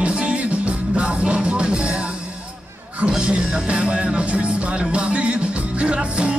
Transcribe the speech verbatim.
Давно твоє, хоч і для тебе навчусь малювати красу.